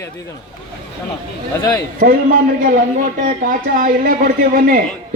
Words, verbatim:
ಸೈಲ್ಮಾನ್ರಿಗೆ ಲಂಗೋಟೆ ಕಾಚ ಇಲ್ಲೇ ಕೊಡ್ತೀವಿ ಬನ್ನಿ.